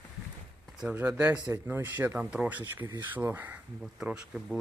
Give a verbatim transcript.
Це вже десять, ну і ще там трошечки пішло, бо трошки було.